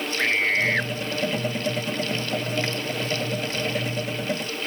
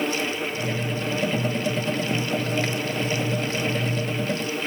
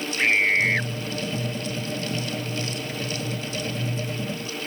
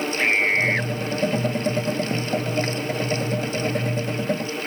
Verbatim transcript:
(no speech)